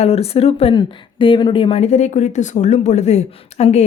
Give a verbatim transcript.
ஒரு சிறு பெண் தேவனுடைய மனிதரை குறித்து சொல்லும் பொழுது அங்கே